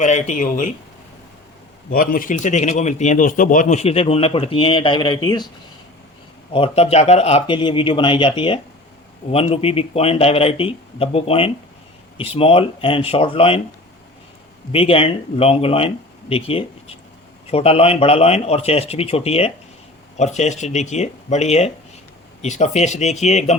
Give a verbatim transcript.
Variety हो गई, बहुत मुश्किल से देखने को मिलती हैं दोस्तों, बहुत मुश्किल से ढूंढना पड़ती हैं ये डाई वैराइटीज़, और तब जाकर आपके लिए वीडियो बनाई जाती है। One rupee big coin die variety, डब्बो coin, small and short lion, big and long lion, देखिए छोटा लॉइन, बड़ा लॉइन, और चेस्ट भी छोटी है और चेस्ट देखिए बड़ी है। इसका फेस देखिए एकदम